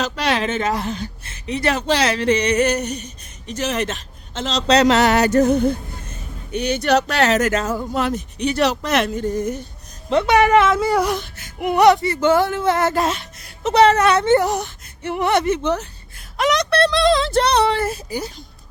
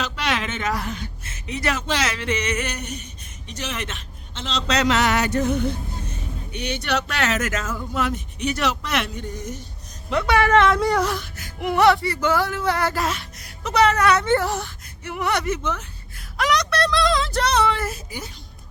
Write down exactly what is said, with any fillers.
ọpẹ́ rẹ̀ dà ìjọ ọpẹ́ mi rè ìjọ ẹ̀dá ọlọ́pẹ́ máa jó ìjọ ọpẹ́ rẹ̀ dà ọmọ mi ìjọ ọpẹ́ mi rè gbogbo ara mi o n ó fi gbóòlùwà ga gbogbo ara mi o n ó fi gbóòlù ọlọ́pẹ́ máa ń jó rè.